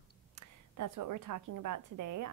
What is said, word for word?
That's what we're talking about today.